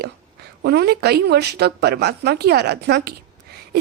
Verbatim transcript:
उन्होंने कई वर्ष तक परमात्मा की आराधना की।